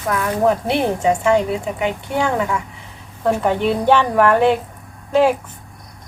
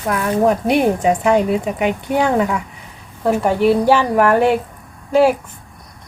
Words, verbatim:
ว่างวดนี้จะใช่หรือจะใกล้เคียงนะคะเพิ่นก็ยืนยันว่าเลขเลข